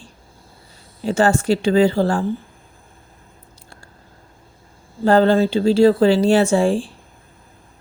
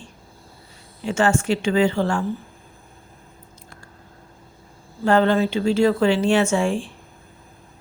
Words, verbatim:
এই তো আজকে একটু বের হলাম, ভাবলাম একটু ভিডিও করে নিয়ে যাই।